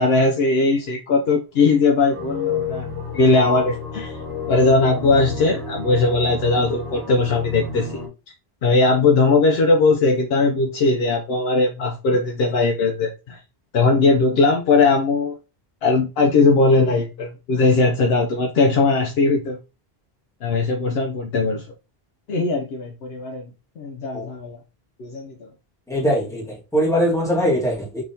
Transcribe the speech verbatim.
তারা আছে এই সেই কত কি যে ভাই বললো ওরা মিলে আমার। পরে যখন আব্বু আসছে, আব্বু এসে বলে আচ্ছা যাও তুমি পড়তে বসো আমি দেখতেছি। তো এই আব্বু ধমকের সুরে বলছে, কিন্তু আমি বুঝছি যে আব্বু আমারে মাফ করে দিতে পারে করেছে। তখন গিয়ে ঢুকলাম, পরে আম্মু আর আর কিছু বলে নাই, বুঝাইছে আচ্ছা যাও তোমার তো এক সময় আসতেই হইতো। তাও এসে পড়ছো আর পড়তে পারছো। এই আর কি ভাই পরিবারের যা ঝামেলা, বুঝেনি তো। এটাই এটাই পরিবারের মজা ভাই, এটাই।